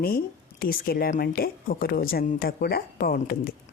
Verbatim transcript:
తీసుకెళ్ళామంటే ఒక రోజంతా కూడా బాగుంటుంది.